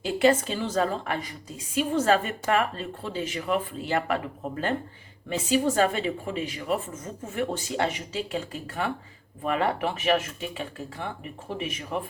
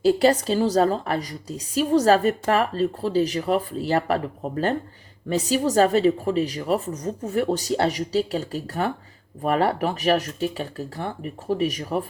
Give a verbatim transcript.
Et qu'est-ce que nous allons ajouter? Si vous n'avez pas le croc de girofle, il n'y a pas de problème. Mais si vous avez le croc de girofle, vous pouvez aussi ajouter quelques grains. Voilà, donc j'ai ajouté quelques grains de croc de girofle